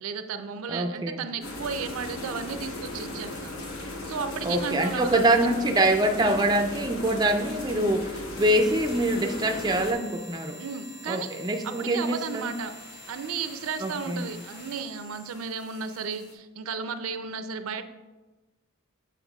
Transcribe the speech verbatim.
లేదా తన బొమ్మలు ఓకే. అంటే తనెక్కువ ఏం అడిగితే అవన్నీ తీసుకొచ్చి ఇచ్చేస్తా. సో, అప్పటికి ఓకే. అంటే కంట్రోల్ ఒక అవుతది. దాని నుంచి డైవర్ట్ అవ్వడానికి ఇంకో దాన్ని మీరు వేసి మీరు డిస్ట్రాక్ట్ చేయాలనుకుంటున్నారు. హ్మ్. కానీ ఓకే. నెక్స్ట్ అప్పటికి ఇంకేం చేస్తారు? అవ్వదనమాట. అన్నీ విసిరేస్తా ఓకే. ఉంటది. అన్నీ ఆ మంచం మీద ఏమున్నా సరే, ఇంకా అలమారలో ఏమున్నా సరే బయట